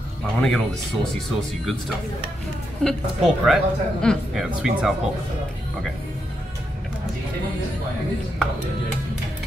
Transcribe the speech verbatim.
I want to get all this saucy, saucy good stuff. Pork, right? Mm. Yeah, sweet and sour pork. Okay.